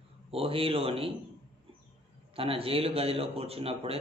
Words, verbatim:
ఓహీలోని తన జైలు గదిలో కూర్చున్నప్పుడే